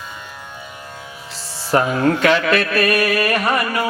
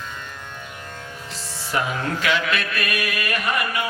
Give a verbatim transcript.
संकट ते हनु